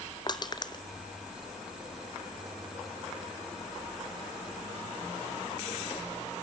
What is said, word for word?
(no speech)